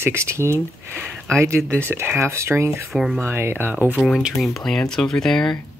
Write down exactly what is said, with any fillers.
sixteen. I did this at half strength for my uh, overwintering plants over there.